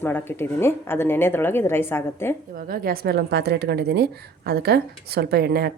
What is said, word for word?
ಮಾಡೋಕ್ಕಿಟ್ಟಿದ್ದೀನಿ. ಅದು ನೆನೆದ್ರೊಳಗೆ ಇದು ರೈಸ್ ಆಗುತ್ತೆ. ಇವಾಗ ಗ್ಯಾಸ್ ಮೇಲೆ ಒಂದು ಪಾತ್ರೆ ಇಟ್ಕೊಂಡಿದ್ದೀನಿ. ಅದಕ್ಕೆ ಸ್ವಲ್ಪ ಎಣ್ಣೆ ಹಾಕಿ